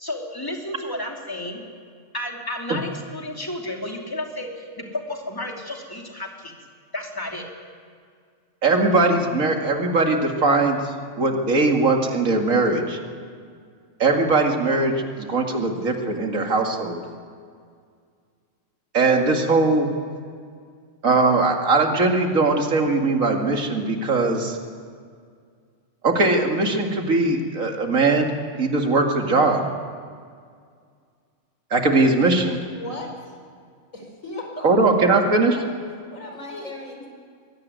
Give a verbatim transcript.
So listen to what I'm saying. And I'm not excluding children, but you cannot say the purpose of marriage is just for you to have kids. That's not it. Everybody's mar- everybody defines what they want in their marriage. Everybody's marriage is going to look different in their household. And this whole, uh, I, I generally don't understand what you mean by mission because, okay, a mission could be a, a man, he just works a job. That could be his mission. What? Hold on, can I finish?